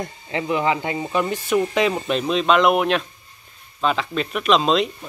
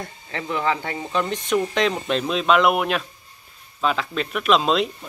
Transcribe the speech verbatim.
Em vừa hoàn thành một con Mitsu T một bảy mươi ba lô nha. Và đặc biệt rất là mới.